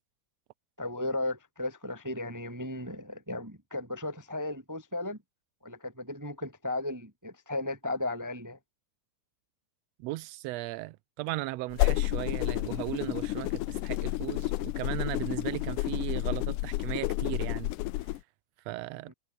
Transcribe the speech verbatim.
طب وايه رايك في الكلاسيكو الاخير؟ يعني مين، يعني كان برشلونه تستحق الفوز فعلا، ولا كانت مدريد ممكن تتعادل، يعني تستحق انها تتعادل على الاقل يعني؟ بص، آه، طبعا انا هبقى منحاش شويه لا- وهقول ان برشلونه كانت تستحق الفوز، وكمان انا بالنسبه لي كان في غلطات تحكيميه كتير يعني. ف